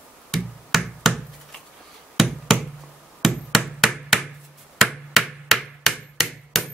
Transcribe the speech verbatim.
(no speech)